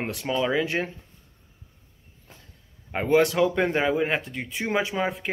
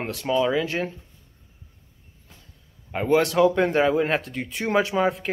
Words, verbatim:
on the smaller engine. I was hoping that I wouldn't have to do too much modification.